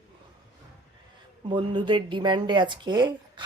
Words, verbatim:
বন্ধুদের ডিমান্ডে আজকে